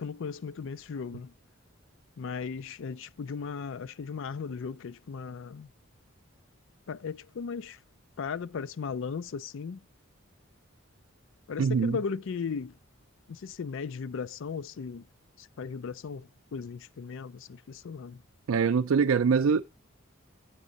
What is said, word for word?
Eu não conheço muito bem esse jogo. Mas é tipo de uma... Acho que é de uma arma do jogo, que é tipo uma... É tipo uma espada, parece uma lança, assim. Parece uhum. aquele bagulho que... Não sei se mede vibração ou se, se faz vibração, coisa de instrumento, assim, esqueci o nome. É, eu não tô ligado, mas eu...